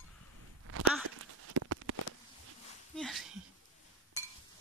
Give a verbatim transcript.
อ่ะเนี่ย